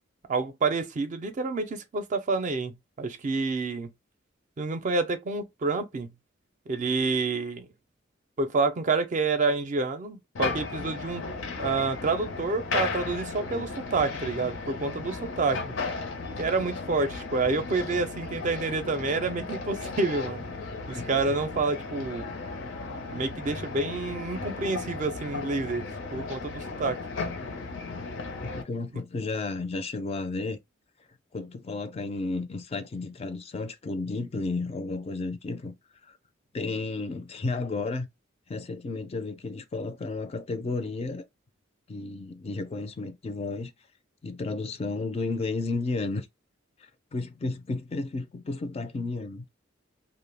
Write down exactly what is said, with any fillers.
Algo parecido, literalmente isso que você está falando aí. Acho que, se não me engano, foi até com o Trump. Ele foi falar com um cara que era indiano, só que ele precisou de um ah, tradutor para traduzir só pelo sotaque, tá ligado? Por conta do sotaque, que era muito forte. Tipo, aí eu fui ver assim, tentar entender também, era meio que impossível, mano. Os caras não falam, tipo, meio que deixa bem incompreensível assim o inglês deles, por conta do sotaque. Então, tu já, já chegou a ver, quando tu coloca em, em site de tradução, tipo Deeply, alguma coisa do tipo, tem, tem agora, recentemente eu vi que eles colocaram uma categoria de, de reconhecimento de voz de tradução do inglês indiano, por, por, por específico pro sotaque indiano.